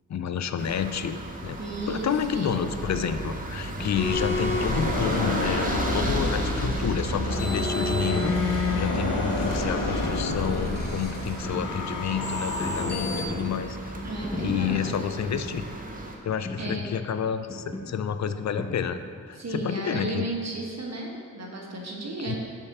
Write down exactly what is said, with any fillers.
Uma lanchonete, eh, até um McDonald's, por exemplo, que já tem todo um eh, toda a estrutura, é só você investir o dinheiro, já tem como tem que ser a construção, como que tem que ser o atendimento, né, o treinamento e tudo mais. E é só você investir. Eu acho que isso daqui É, acaba se sendo uma coisa que vale a pena. Você sim, pode a ver, né, área que alimentícia, né, dá bastante dinheiro.